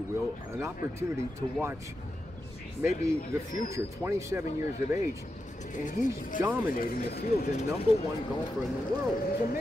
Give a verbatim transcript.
Will, an opportunity to watch maybe the future, twenty-seven years of age, and he's dominating the field, the number one golfer in the world. He's amazing.